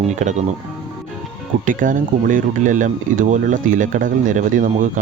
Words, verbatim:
മുങ്ങിക്കിടക്കുന്നു. കുട്ടിക്കാനം കുമളി റൂട്ടിലെല്ലാം ഇതുപോലുള്ള തീലക്കടകൾ നിരവധി നമുക്ക്